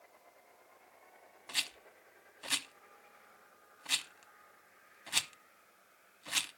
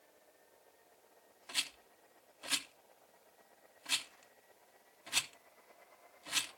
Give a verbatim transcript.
(no speech)